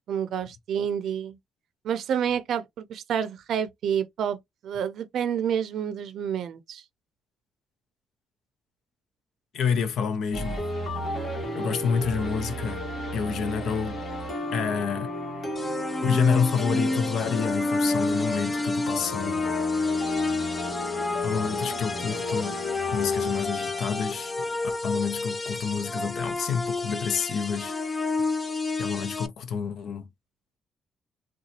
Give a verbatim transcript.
como gosto de indie, mas também acabo por gostar de rap e pop, eh, depende mesmo dos momentos. Eu iria falar o mesmo. Eu gosto muito de música e o gênero é, o gênero favorito varia em função do momento que eu tô passando. Há momentos que eu curto músicas mais agitadas, há momentos que eu curto músicas até assim um pouco depressivas, e há momentos que eu curto um,